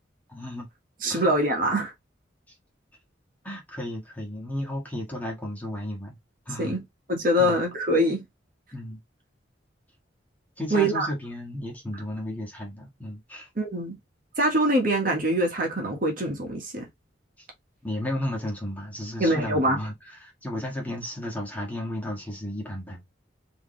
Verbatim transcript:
吃不了一点辣。可以可以，你以后可以多来广州玩一玩。行，我觉得可以。嗯，就加州这边也挺多那个粤菜的，嗯。嗯，加州那边感觉粤菜可能会正宗一些。也没有那么正宗吧，只是也没有吧。就我在这边吃的早茶店味道其实一般般。